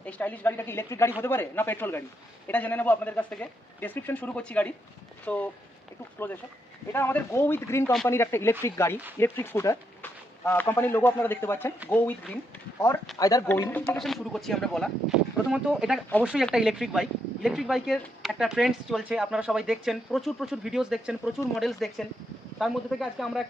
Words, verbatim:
এই স্টাইলিশ গাড়িটা কি ইলেকট্রিক গাড়ি হতে পারে না পেট্রোল গাড়ি, এটা জেনে নেবো আপনাদের কাছ থেকে। ডেসক্রিপশন শুরু করছি গাড়ি। তো একটু ক্লোজ এসো। এটা আমাদের গো উইথ গ্রিন কোম্পানির একটা ইলেকট্রিক গাড়ি, ইলেকট্রিক স্কুটার। কোম্পানির লোগো আপনারা দেখতে পাচ্ছেন, go with green or either go. Investigation শুরু করছি আমরা বলা। প্রথমত এটা অবশ্যই একটা ইলেকট্রিক বাইক। ইলেকট্রিক বাইকের একটা ট্রেন্ডস চলছে, আপনারা সবাই দেখছেন, প্রচুর প্রচুর ভিডিওস দেখছেন, প্রচুর মডেলস দেখছেন। তার মধ্যে থেকে আজকে আমরা